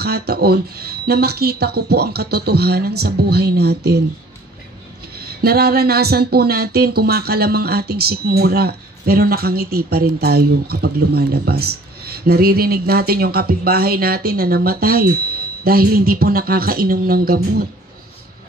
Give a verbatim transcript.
pagkakataon na makita ko po ang katotohanan sa buhay natin. Nararanasan po natin kumakalamang ating sikmura, pero nakangiti pa rin tayo kapag lumalabas. Naririnig natin yung kapitbahay natin na namatay dahil hindi po nakakainom ng gamot.